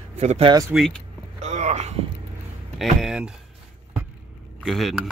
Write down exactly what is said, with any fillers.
for the past week. Ugh. And go ahead and